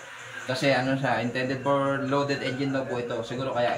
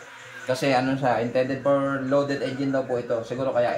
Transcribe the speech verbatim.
Kasi ano siya, intended for loaded engine daw po ito. Siguro kaya